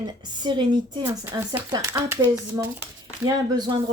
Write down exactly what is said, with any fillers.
sérénité, un, un certain apaisement. Il y a un besoin de